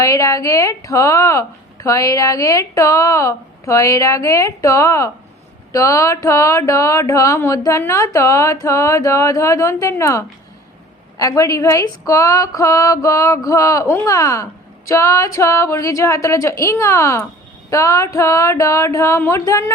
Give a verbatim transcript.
এর আগে ঠ, ঠ এর আগে ট, ঠ এর আগে ট, ট ঠ ড ঢ মূর্ধন্য ত থ দ ধ দন্তের ন। একবার রিভাইজ। ক খ গ ঘ উঙা, চ ছ বর্গীয় হাতলা চ ইঙা, ট ঠ ড ঢ মূর্ধন্য